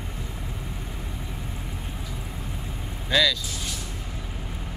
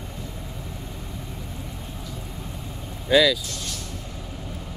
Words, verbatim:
ماشي.